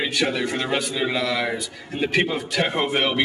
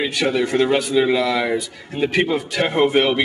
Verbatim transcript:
each other for the rest of their lives, and the people of Tahoeville